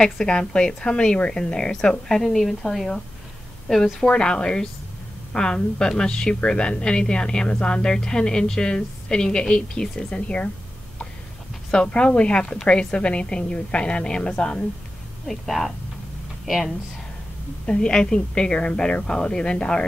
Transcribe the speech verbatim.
hexagon plates. How many were in there? So I didn't even tell you. It was four dollars, um, but much cheaper than anything on Amazon. They're ten inches, and you get eight pieces in here. So probably half the price of anything you would find on Amazon like that. And I think bigger and better quality than Dollar